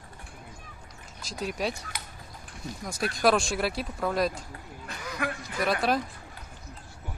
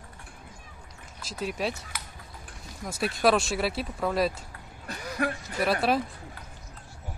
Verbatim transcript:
четыре пять. У нас какие хорошие игроки поправляют оператора.